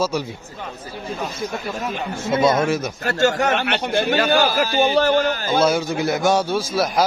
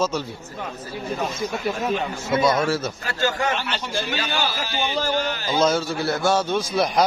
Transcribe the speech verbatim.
بطل فيه صباح رضا. خدت والله الله يرزق العباد ويصلح